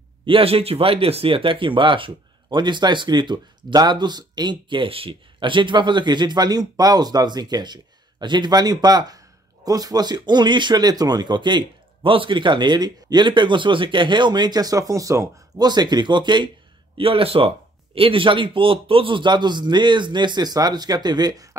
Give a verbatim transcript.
E a gente vai descer até aqui embaixo, onde está escrito dados em cache. A gente vai fazer o quê? A gente vai limpar os dados em cache. A gente vai limpar como se fosse um lixo eletrônico, ok? Vamos clicar nele e ele pergunta se você quer realmente essa função. Você clica OK e olha só, ele já limpou todos os dados desnecessários que a T V